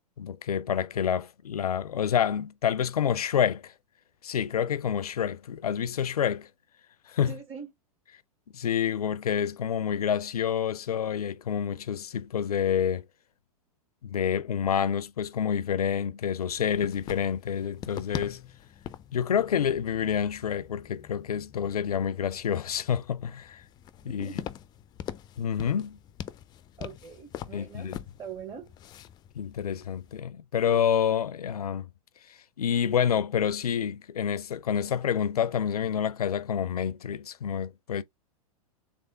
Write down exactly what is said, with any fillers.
Como que para que la, la, o sea, tal vez como Shrek. Sí, creo que como Shrek. ¿Has visto Shrek? Sí, sí, sí. Sí, porque es como muy gracioso y hay como muchos tipos de, de humanos pues como diferentes o seres diferentes. Entonces, yo creo que le, viviría en Shrek porque creo que es- todo sería muy gracioso. Y, ujú, Ok, sí, bueno, sí, está bueno. interesante. Pero, ah, y bueno, pero sí, en esta, con esta pregunta también se me vino a la cabeza como Matrix, como pues